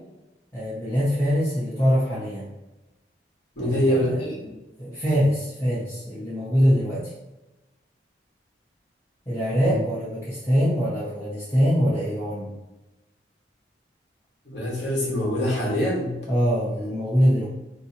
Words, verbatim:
آه، بلاد فارس اللي تعرف حاليا. اللي هي بلاد ال- ايه؟ فارس فارس اللي موجودة دلوقتي. العراق ولا باكستان ولا أفغانستان ولا إيران؟ بلاد فارس الموجودة حاليا. اه اللي موجودة دلوقتي.